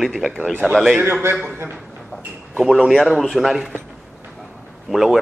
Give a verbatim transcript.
política, hay que revisar la ley. Como la Unidad Revolucionaria, como la U R.